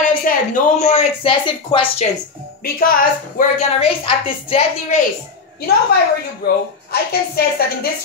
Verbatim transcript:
I've said no more excessive questions because we're gonna race at this deadly race. You know, if I were you, bro, I can sense that in this